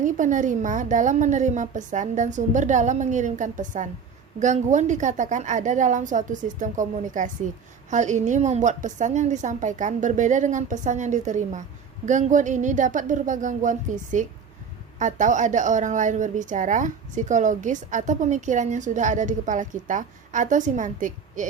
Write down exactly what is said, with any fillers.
penerima dalam menerima pesan dan sumber dalam mengirimkan pesan. Gangguan dikatakan ada dalam suatu sistem komunikasi. Hal ini membuat pesan yang disampaikan berbeda dengan pesan yang diterima. Gangguan ini dapat berupa gangguan fisik, atau ada orang lain berbicara, psikologis, atau pemikiran yang sudah ada di kepala kita, atau semantik,